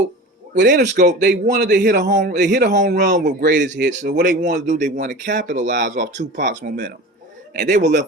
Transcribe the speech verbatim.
with Interscope, they wanted to hit a home. They hit a home run with Greatest Hits. So what they wanted to do, they wanted to capitalize off Tupac's momentum, and they were left